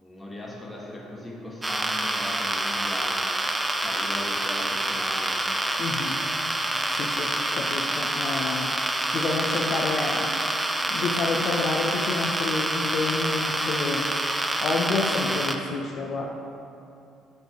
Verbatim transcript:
non riesco ad essere così costante a livello della settimana. Sì, sì, sì, capisco. No, bisogna cercare di fare tornare tutti i nostri impegni, se oggi è sempre difficile, guarda.